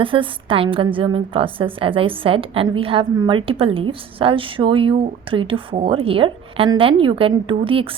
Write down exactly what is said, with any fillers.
This is time consuming process, as I said, and we have multiple leaves. So I'll show you three to four here, and then you can do the